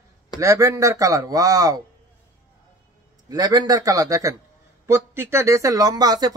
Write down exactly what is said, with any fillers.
Lavender colour, wow lavender colour. দেখেন প্রত্যেকটা ড্রেসের লম্বা আছে